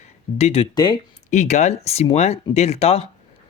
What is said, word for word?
d de t égale C moins delta